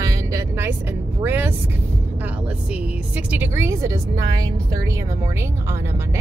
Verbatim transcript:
and nice and brisk. Uh, let's see, sixty degrees. It is nine thirty in the morning on a Monday.